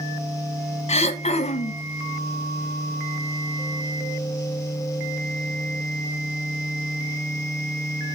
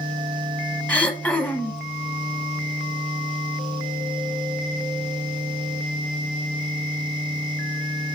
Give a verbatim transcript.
(no speech)